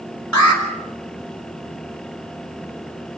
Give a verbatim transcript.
(no speech)